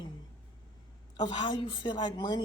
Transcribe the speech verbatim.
of how you feel like money